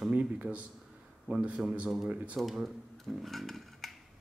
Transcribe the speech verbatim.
for me, because when the film is over, it's over.